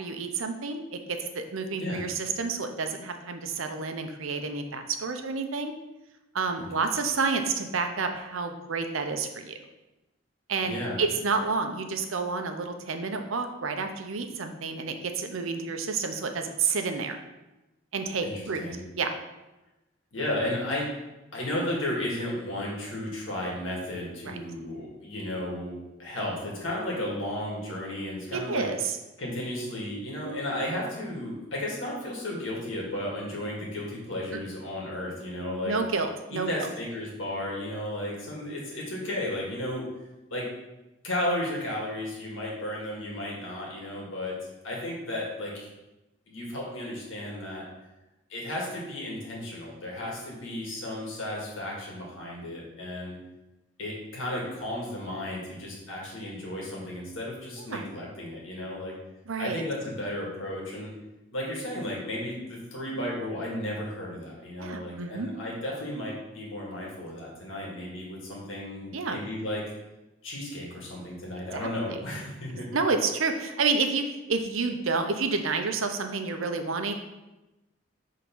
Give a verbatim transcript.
you eat something, it gets it moving through Yeah. your system so it doesn't have time to settle in and create any fat stores or anything. Um, lots of science to back up how great that is for you. And Yeah. it's not long. You just go on a little ten minute walk right after you eat something and it gets it moving through your system so it doesn't sit in there and take root. Interesting. Yeah. Yeah, and I I know that there isn't one true tried method Right. to, you know, health. It's kind of like a long journey and it's It kind of like is. continuously, you know, and I have to I guess not feel so guilty about enjoying the guilty pleasures Mm-mm. on earth, you know, like No guilt. eat No that guilt. Snickers bar, you know, like some it's it's okay. Like, you know, like calories are calories. You might burn them, you might not, you know, but I think that like you've helped me understand that it has to be intentional. There has to be some satisfaction behind it, and it kinda calms the mind to just actually enjoy something instead of just Yeah. neglecting it, you know? Like, I think Right. that's a better approach, and like you're saying, like, maybe the three-bite rule, I never heard of that, you know? Yeah. Like, and Mhm. I definitely might be more mindful of that tonight, maybe with something Yeah. maybe like cheesecake or something tonight, I don't know. Exactly. Ex no, it's true. I mean, if you if you don't if you deny yourself something you're really wanting